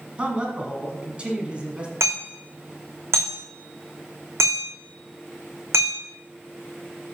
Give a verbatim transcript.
Tom left the hole and continued his investigation.